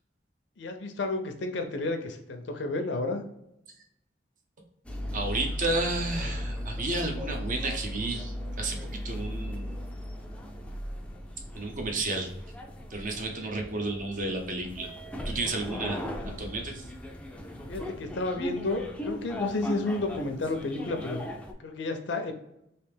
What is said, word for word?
¿Y has visto algo que esté en cartelera que se te antoje ver ahora? Ahorita había alguna buena que vi hace poquito en un, en un comercial, pero en este momento no recuerdo el nombre de la película. ¿Tú tienes alguna actualmente? Fíjate que estaba viendo, creo que no sé si es un documental o película, pero creo que ya está.